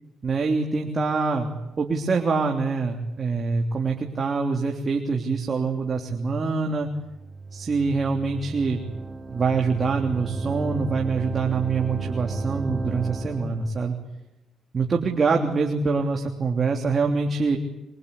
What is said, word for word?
né, e tentar observar, né, eh, como é que tá os efeitos disso ao longo da semana, se realmente vai ajudar no meu sono, vai me ajudar na minha motivação durante a semana, sabe. Muito obrigado mesmo pela nossa conversa, realmente